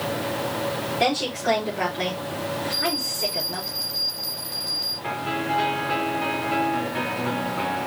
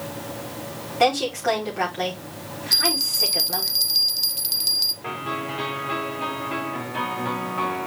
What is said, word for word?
Then she exclaimed abruptly, "I'm sick of them."